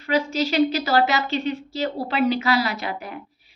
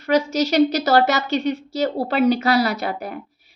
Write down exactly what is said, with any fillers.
Frustration के तौर पे आप किसी के ऊपर निकालना चाहते हैं।